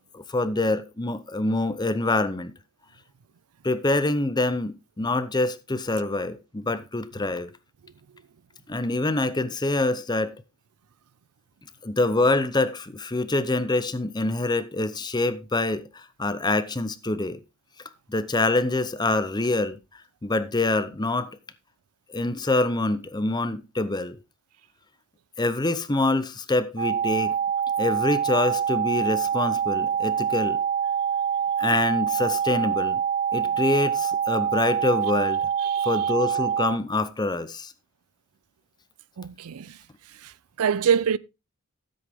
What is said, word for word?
for their mo- mo- environment, preparing them not just to survive but to thrive. And even I can say us that the world that f- future generation inherit is shaped by our actions today. The challenges are real, but they are not insurmountable. Every small step we take, every choice to be responsible, ethical, and sustainable, it creates a brighter world for those who come after us. Okay. Culture